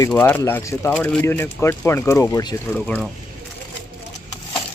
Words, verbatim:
એક વાર લાગશે તો આપણે વિડીયોને કટ પણ કરવો પડશે થોડો ઘણો.